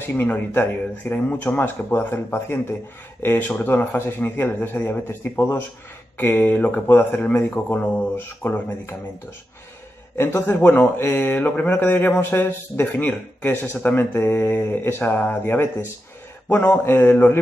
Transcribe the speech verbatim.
minoritario, es decir, hay mucho más que puede hacer el paciente, eh, sobre todo en las fases iniciales de ese diabetes tipo dos, que lo que puede hacer el médico con los, con los medicamentos. Entonces, bueno, eh, lo primero que deberíamos es definir qué es exactamente esa diabetes. Bueno, eh, los libros